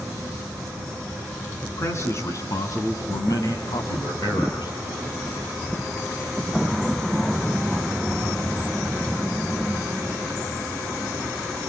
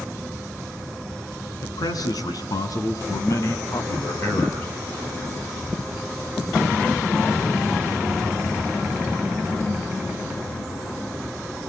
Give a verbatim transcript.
The press is responsible for many popular errors.